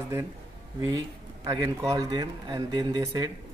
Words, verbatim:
Then we again called them, and then they said